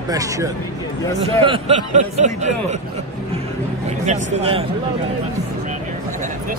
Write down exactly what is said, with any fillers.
Best shit. Yes, sir. Yes, we do. Next to that.